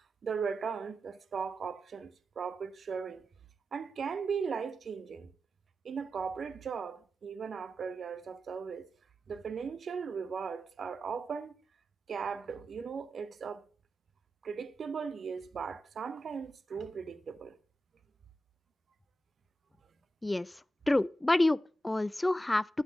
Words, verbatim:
The returns, the stock options, profit sharing, and can be life changing. In a corporate job, even after years of service, the financial rewards are often capped. You know, it's a predictable, yes, but sometimes too predictable. Yes, true. But you also have to